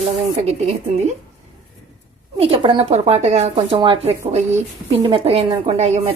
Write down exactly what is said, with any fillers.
ఇంకా గట్టిగా అవుతుంది. మీకు ఎప్పుడన్నా పొరపాటుగా కొంచెం వాటర్ ఎక్కువ అయ్యి పిండి మెత్తగా అయిందనుకోండి, అయ్యో